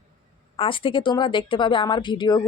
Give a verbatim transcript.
আজ থেকে তোমরা দেখতে পাবে আমার ভিডিও